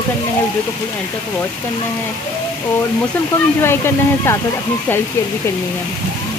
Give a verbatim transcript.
करना है, वीडियो को फुल एंड तक वॉच करना है और मौसम को एंजॉय करना है, साथ साथ अपनी सेल्फ केयर भी करनी है।